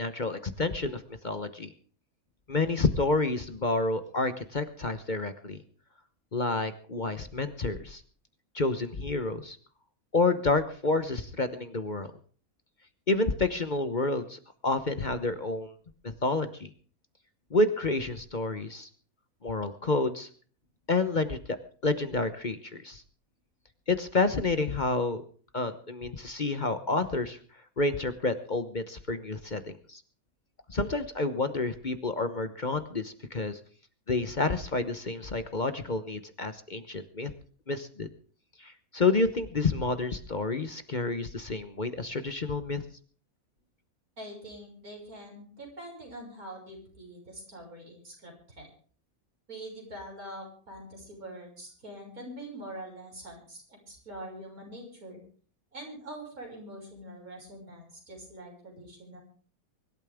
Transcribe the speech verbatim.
natural extension of mythology. Many stories borrow archetype types directly, like wise mentors, chosen heroes, or dark forces threatening the world. Even fictional worlds often have their own mythology, with creation stories, moral codes, and legend- legendary creatures. It's fascinating how, uh, I mean, to see how authors reinterpret old myths for new settings. Sometimes I wonder if people are more drawn to this because they satisfy the same psychological needs as ancient myth, myths did. So, do you think these modern stories carries the same weight as traditional myths? I think they can, depending on how deeply the story is scripted. We develop fantasy worlds can convey moral lessons, explore human nature, and offer emotional resonance just like traditional.